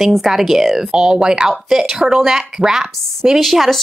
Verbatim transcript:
things gotta give. All white outfit, turtleneck, wraps. Maybe she had a